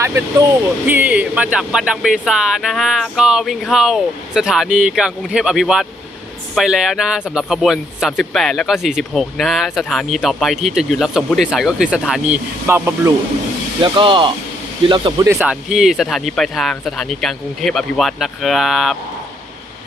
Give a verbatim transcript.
เป็นตู้ที่มาจากบันดังเบซานะฮะก็วิ่งเข้าสถานีกลางกรุงเทพอภิวัตรไปแล้วนะฮะสำหรับขบวนสามสิบแปดแล้วก็สี่สิบหกนะฮะสถานีต่อไปที่จะหยุดรับส่งผู้โดยสารก็คือสถานีบางบำรุแล้วก็หยุดรับส่งผู้โดยสารที่สถานีปลายทางสถานีกลางกรุงเทพอภิวัตรนะครับ